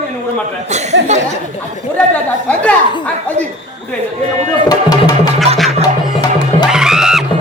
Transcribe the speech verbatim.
என்ன விட மாட்டேன். விடு என்ன விடு.